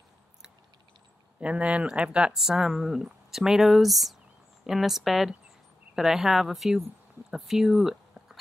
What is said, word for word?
And then I've got some tomatoes in this bed, but I have a few a few